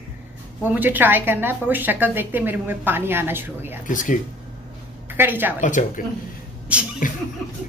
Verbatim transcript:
वो मुझे ट्राई करना है, पर वो शक्ल देखते मेरे मुंह में पानी आना शुरू हो गया। किसकी? कड़ी चावल। अच्छा ओके।